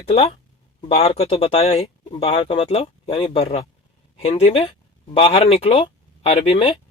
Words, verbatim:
निकला, बाहर का तो बताया ही, बाहर का मतलब यानी बर्रा। हिंदी में बाहर निकलो, अरबी में